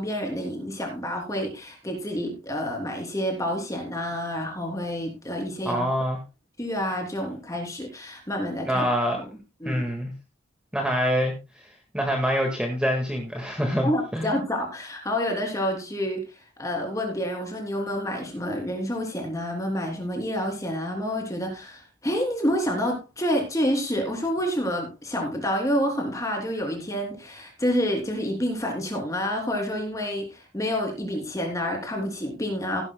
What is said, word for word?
边人的影响吧，会给自己呃买一些保险呐、然后会呃一些啊，剧啊这种开始慢慢的看。那嗯。嗯，那还那还蛮有前瞻性的。比较早，然后有的时候去呃问别人，我说你有没有买什么人寿险呐、有没有买什么医疗险啊？他们会觉得，哎，你怎么会想到这这些事？我说为什么想不到？因为我很怕，就有一天就是就是一病返穷啊，或者说因为没有一笔钱而看不起病啊，